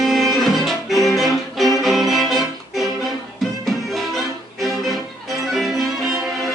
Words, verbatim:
(no speech)